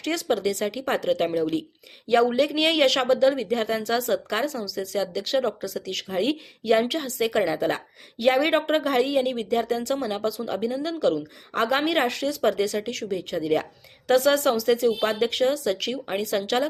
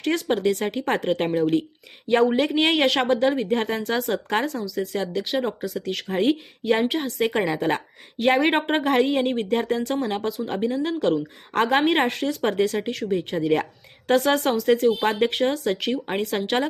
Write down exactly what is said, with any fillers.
राष्ट्रीय स्पर्धेसाठी पात्रता मिळवली। या उल्लेखनीय यशाबद्दल विद्यार्थ्यांचा सत्कार संस्थेचे अध्यक्ष डॉक्टर सतीश घाळी यांच्या हस्ते करण्यात आला। यावेळी डॉक्टर घाळी यांनी विद्यार्थ्यांचं मनापासून अभिनंदन करून आगामी राष्ट्रीय स्पर्धेसाठी शुभेच्छा दिल्या। तसंच संस्थेचे उपाध्यक्ष, सचिव आणि संचालक